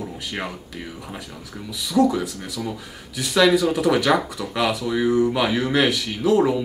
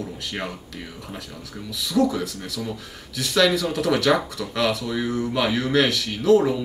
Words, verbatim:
フォローし合うっていう話なんですけども、すごくですね、その実際にその例えばジャックとかそういうまあ有名誌の論